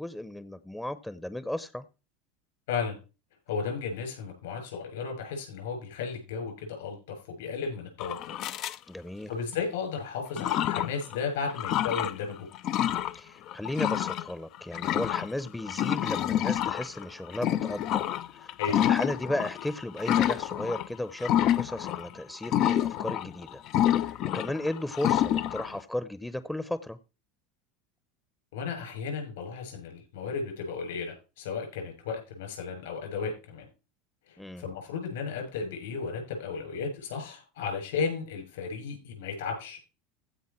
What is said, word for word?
جزء من المجموعة وبتندمج أسرع. فعلًا، هو دمج الناس في مجموعات صغيرة باحس إن هو بيخلّي الجو كده ألطف وبيقلل من التوتر، جميل. طب إزاي أقدر أحافظ على الحماس ده بعد ما يبدأوا يندمجوا؟ خليني أبسطها لك، يعني هو الحماس بيزيد لما الناس تحس إن شغلها متقدر. ففي أيوه، الحالة دي بقى احتفلوا بأي نجاح صغير كده وشاركوا قصص على تأثير إيه الأفكار الجديدة، وكمان ادوا فرصة لاقتراح أفكار جديدة كل فترة. وأنا أحيانًا بالاحظ إن الموارد بتبقى قليلة، سواء كانت وقت مثلًا أو أدوات كمان، امم فالمفروض إن أنا أبدأ بإيه وأرتّب أولوياتي صح علشان الفريق ما يتعبش؟